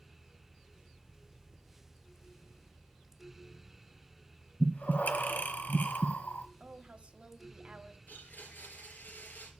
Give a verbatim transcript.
Oh, how slowly the hours.